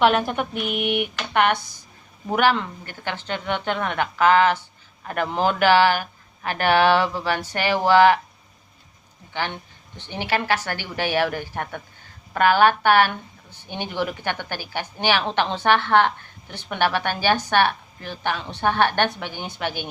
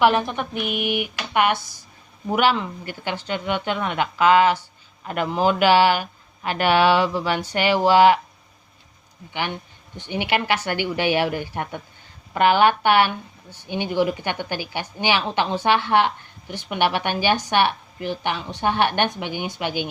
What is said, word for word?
kalian catat di kertas buram gitu, kertas coret-coretan. Ada kas, ada modal, ada beban sewa kan. Terus ini kan kas tadi udah ya, udah dicatat. Peralatan, terus ini juga udah dicatat tadi kas. Ini yang utang usaha, terus pendapatan jasa, piutang usaha dan sebagainya sebagainya.